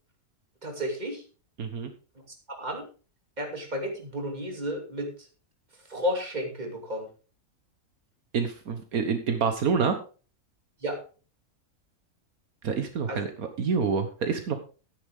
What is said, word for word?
Tatsächlich. Mhm. Was ab an? Er hat eine Spaghetti Bolognese mit Froschschenkel bekommen. In, in, in Barcelona? Ja, Da isst man doch also keine. Jo, da isst man doch.